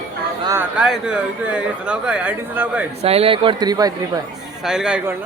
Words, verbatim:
काय तुझं नाव काय आय डीचं नाव काय? Sahil Gaikwad three pi three pi Sahil Gaikwad ना.